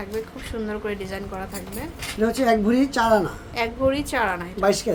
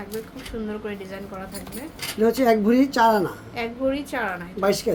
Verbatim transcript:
থাকবে, খুব সুন্দর করে ডিজাইন করা থাকবে। এটা হচ্ছে এক ভরি চার আনা, এক ভরি চার আনা বাইশ